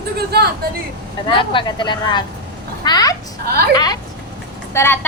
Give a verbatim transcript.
राग बघा त्याला राग. तर आता